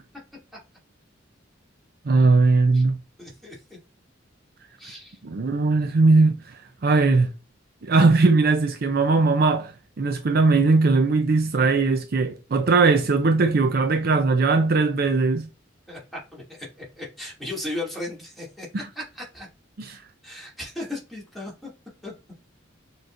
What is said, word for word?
A ver, no. No, déjame- A ver, a ver, mira, si es que mamá, mamá, en la escuela me dicen que soy muy distraído, es que otra vez te has vuelto a equivocar de casa, ya van tres veces. Mío se vio al frente. Qué despistado.